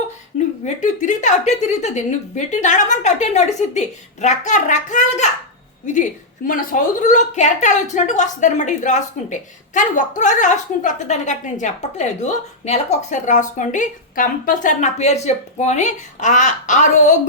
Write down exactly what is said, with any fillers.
నువ్వు ఎటు తిరిగితే అట్టే తిరుగుతుంది, నువ్వు ఎటు నడమంటే అట్టే నడుస్తుంది. రకరకాలుగా ఇది మన సౌదరులో కెరటాలు వచ్చినట్టు వస్తుంది అనమాట ఇది రాసుకుంటే. కానీ ఒక్కరోజు రాసుకుంటూ వస్తుందని గట్టి నేను చెప్పట్లేదు, నెలకు ఒకసారి రాసుకోండి. కంపల్సరీ నా పేరు చెప్పుకొని ఆరోగ్య